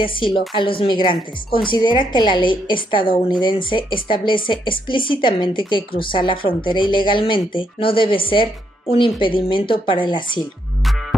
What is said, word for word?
de asilo a los migrantes. Considera que la ley estadounidense establece explícitamente que cruzar la frontera ilegalmente no debe ser un impedimento para el asilo.